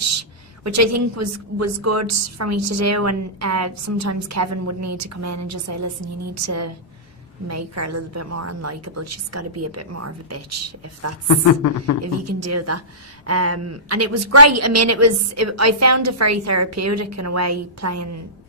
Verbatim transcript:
which I think was, was good for me to do. And uh, sometimes Kevin would need to come in and just say, listen, you need to make her a little bit more unlikable. She's got to be a bit more of a bitch, if that's if you can do that. Um, and it was great. I mean, it was. It, I found it very therapeutic in a way, playing